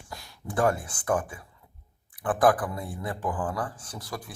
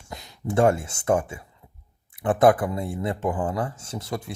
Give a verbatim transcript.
Далі стати. Атака в неї непогана, сімсот